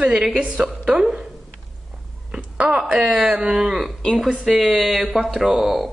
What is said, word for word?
Vedere che sotto ho ehm, in queste quattro